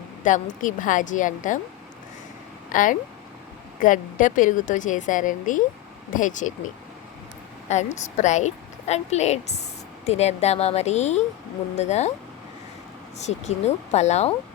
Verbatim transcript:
దమ్కి భాజీ అంటాం. అండ్ గడ్డ పెరుగుతో చేశారండి dahi chutney and Sprite and plates. తినేద్దామా మరి? ముందుగా చికెను పలావ్